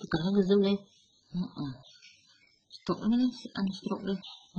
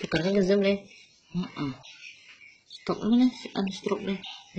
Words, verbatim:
Tukar saja zoom deh. Stop ini, unstroke deh.